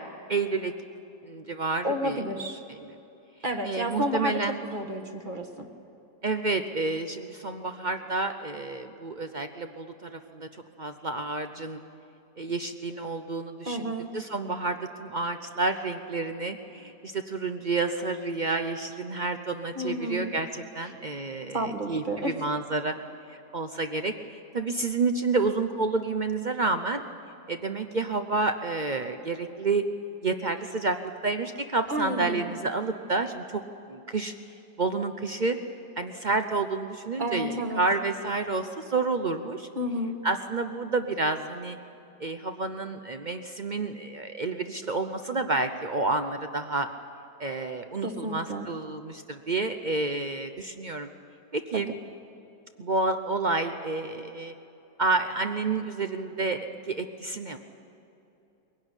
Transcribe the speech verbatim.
Eylül, ekim civarı bir Olabilir. şey mi? Evet, Eee, ya, sonbaharda çok muhtemelen güzel oluyor çünkü orası. Evet, eee, şimdi sonbaharda, eee, bu özellikle Bolu tarafında çok fazla ağacın, eee, yeşilliğin olduğunu Hı hı. düşündüğümde sonbaharda tüm ağaçlar renklerini, işte, turuncuya, sarıya, yeşilin her tonuna Hı çeviriyor. hı. Gerçekten, eee, Tablo gibi. keyifli bir manzara olsa gerek. Tabii, sizin için de uzun kollu giymenize rağmen, eee, demek ki hava, eee, gerekli, yeterli sıcaklıktaymış ki kamp sandalyenizi Aynen. alıp da şimdi çok kış Bolu'nun kışı, hani, sert olduğunu düşününce, Evet, y evet. kar vs. olsa zor olurmuş. Hı hı. Aslında burada biraz, hani, eee, havanın, eee, mevsimin, eee, elverişli olması da belki o anları daha, eee, unutulmaz Kesinlikle. kılmıştır diye, eee, düşünüyorum. Peki, Tabii. bu o olay, eee, a annenin üzerindeki etkisi ne?